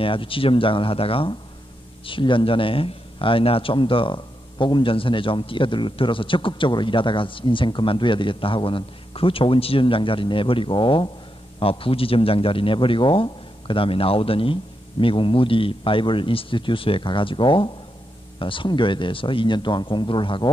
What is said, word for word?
아주 지점장을 하다가 칠 년 전에 아, 나 좀 더 복음 전선에 좀 뛰어들어서 적극적으로 일하다가 인생 그만둬야 되겠다 하고는 그 좋은 지점장 자리 내버리고 어, 부지점장 자리 내버리고 그 다음에 나오더니 미국 무디 바이블 인스티튜트에 가가지고 어, 선교에 대해서 이 년 동안 공부를 하고